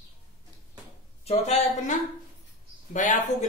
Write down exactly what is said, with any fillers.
चौथा है अपना बयाफू